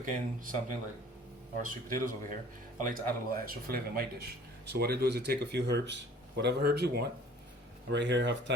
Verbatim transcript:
cooking something like our sweet potatoes over here, I like to add a little extra flavor in my dish. So what I do is I take a few herbs, whatever herbs you want. Right here I have